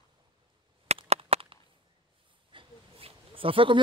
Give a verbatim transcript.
Ça fait combien?